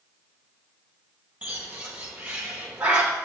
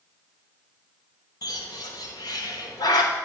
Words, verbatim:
(no speech)